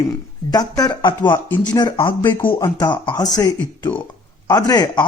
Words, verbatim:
Doctor ಅಥವಾ engineer ಆಗ್ಬೇಕು ಅಂತ ಆಸೆ ಇತ್ತು. ಆದ್ರೆ